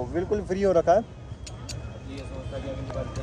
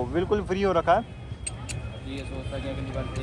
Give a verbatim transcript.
बिल्कुल फ्री हो रखा है।